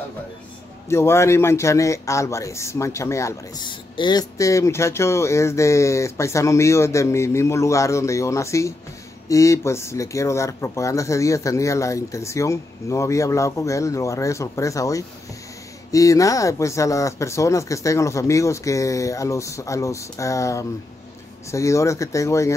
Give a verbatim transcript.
Álvarez. Giovanni Manchané Álvarez, Manchané Álvarez. Este muchacho es de es paisano mío, es de mi mismo lugar donde yo nací. Y pues le quiero dar propaganda. Ese día tenía la intención, no había hablado con él, lo agarré de sorpresa hoy. Y nada, pues a las personas que estén, a los amigos, que a los, a los um, seguidores que tengo en